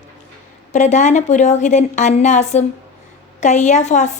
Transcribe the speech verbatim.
പ്രധാന പുരോഹിതൻ അന്നാസും കയ്യാഫാസ്